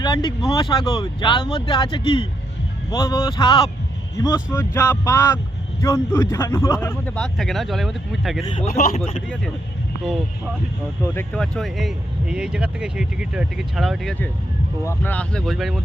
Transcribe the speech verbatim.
Atlantic মহাসাগর, যার মধ্যে আছে কি বড় বড় সাপ, হিমস্র যা বাঘ, জন্তু জানোয়ার। জলের মধ্যে বাঘ থাকে না, জলের মধ্যে কুমির থাকে, তুমি বলতে ভুল করছো, ঠিক আছে? তো তো দেখতে পাচ্ছ এই এই জায়গা থেকে সেই টিকিট টিকিট ছাড়া হয়, ঠিক আছে? তো আপনারা আসলে ঘোষবাড়ির মধ্যে